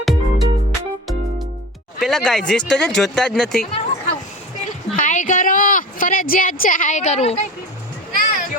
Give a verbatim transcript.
પેલા ગાઈઝ તો જોતા જ નથી. હાય કરો, ફરજિયાત છે હાય કરવું.